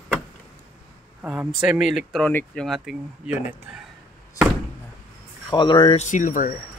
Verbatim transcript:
um, semi-electronic yung ating unit. So, color silver.